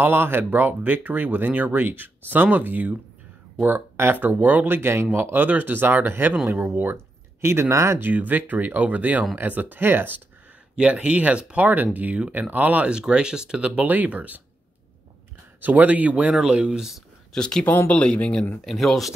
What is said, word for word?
Allah had brought victory within your reach. Some of you were after worldly gain, while others desired a heavenly reward. He denied you victory over them as a test, yet He has pardoned you, and Allah is gracious to the believers. So whether you win or lose, just keep on believing, and, and He'll